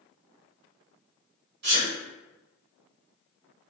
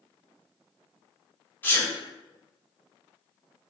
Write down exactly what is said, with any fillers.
(no speech)